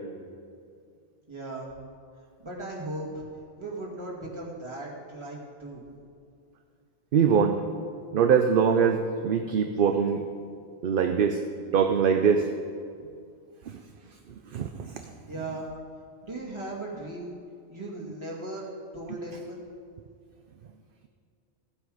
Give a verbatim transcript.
Yeah, but I hope we would not become that like too. We won't. Not as long as we keep walking like this, talking like this. Yeah, do you have a dream you never told anyone?